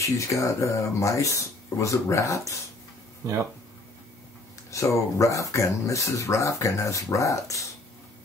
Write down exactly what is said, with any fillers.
She's got uh, mice. Was it rats? Yep. So Rafkin, Missus Rafkin has rats.